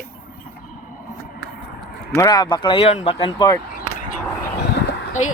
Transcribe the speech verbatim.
Mura, bakla yun, back and forth. Ay,